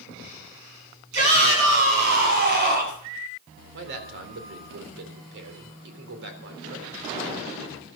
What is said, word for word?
Get off! By that time, the brake would have been repaired. You can go back my train.